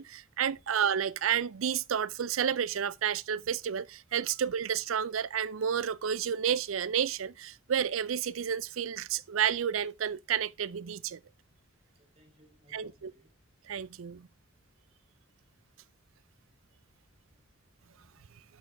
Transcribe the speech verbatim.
and uh, like and these thoughtful celebration of national festival helps to build a stronger and more cohesive nation, nation where every citizen feels valued and con- connected with each other. Thank you. Thank you.